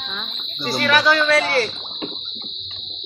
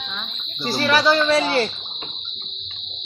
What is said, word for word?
Sisira daw yung Mary.